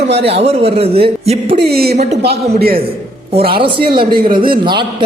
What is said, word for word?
மாதிரி அவர் வர்றது இப்படி மட்டும் பார்க்க முடியாது. ஒரு அரசியல் அப்படிங்கிறது நாட்டை